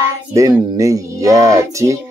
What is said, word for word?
بالنيات